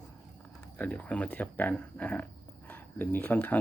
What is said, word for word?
แล้วเดี๋ยวค่อยมาเทียบกันนะฮะเรื่องนี้ค่อนข้าง